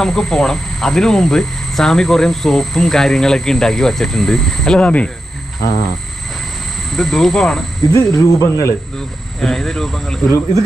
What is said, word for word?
നമുക്ക് പോകണം. അതിനു മുമ്പ് സ്വാമി കുറേ സോപ്പും കാര്യങ്ങളൊക്കെ ഉണ്ടാക്കി വച്ചിട്ടുണ്ട് അല്ല സ്വാമി? ആ ഇത് ധൂപമാണ്. ഇത് രൂപങ്ങള് ഇത്